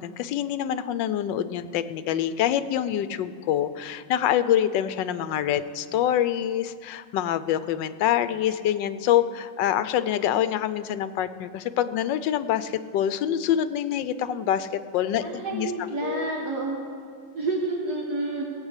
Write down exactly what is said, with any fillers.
Kasi hindi naman ako nanonood niyan technically. Kahit yung YouTube ko, naka-algorithm siya ng mga red stories, mga documentaries, ganyan. So, ah, actually nag-aaway nga kami minsan ng partner ko kasi 'pag nanood siya ng basketball, sunod-sunod na yung nakikita kong basketball, Ang naiinis lamig ako. lang, oo. Mm.